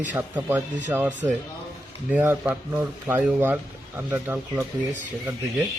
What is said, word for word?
সাতটা পঁয়ত্রিশ আওয়ার্সে নেয়ার পাটনর ফ্লাইওভার আন্ডার ডালখোলা পেয়েছে সেখান থেকে